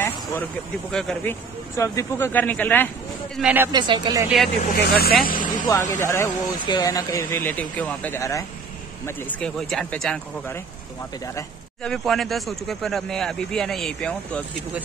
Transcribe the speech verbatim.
और दीपू के घर भी। तो अब दीपू के घर निकल रहे हैं। मैंने अपने साइकिल ले लिया दीपू के घर से। दीपू आगे जा रहा है, वो उसके है ना कहीं रिलेटिव के वहाँ पे जा रहा है, मतलब इसके कोई जान पहचान को घर है तो वहाँ पे जा रहा है। अभी पौने दस हो चुके पर हमने अभी भी है ना यहीं पे हूँ। तो अब दीपू के